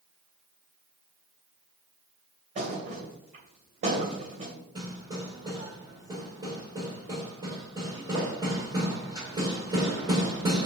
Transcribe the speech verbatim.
(no speech)